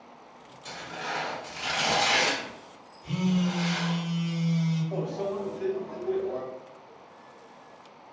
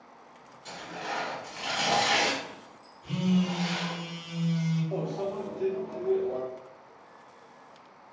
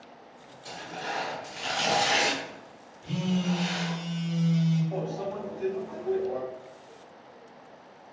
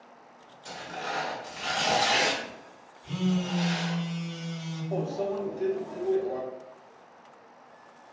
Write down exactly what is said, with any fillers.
Oh, someone didn't do it or